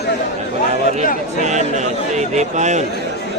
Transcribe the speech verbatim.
বরাবর রেখেছেন সেই রেপায়ন